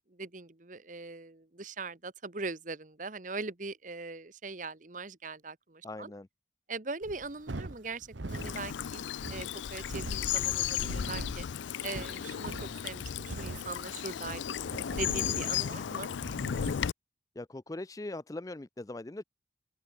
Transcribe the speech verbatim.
dediğin gibi, bir, eee, dışarıda tabure üzerinde, hani, öyle bir, eee, şey geldi, imaj geldi aklıma şu an. Aynen. Eee, böyle bir anın var mı gerçekten, hani, belki ilk, eee, kokoreç yediğin zaman olabilir, belki, eee, şunu çok sevmiştim, şu insanla şuradaydık, eee, dediğin bir anı var mı? Ya, kokoreçi hatırlamıyorum ilk ne zaman yediğimi de